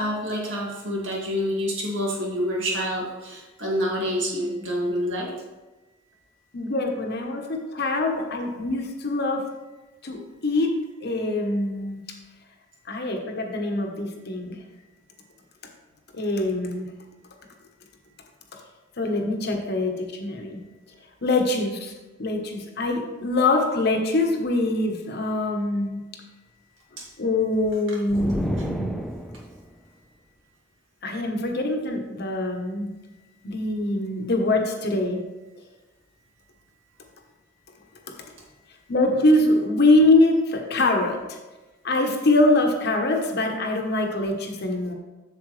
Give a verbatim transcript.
have like a food that you used to love when you were a child, but nowadays you don't really like? Yes, when I was a child, I used to love to eat. Um, I, I forgot the name of this thing. Um, so let me check the dictionary. Lettuce, lettuce. I loved lettuce with um, um, I am forgetting the the the, the words today. Lettuce with carrot. I still love carrots, but I don't like lettuce anymore.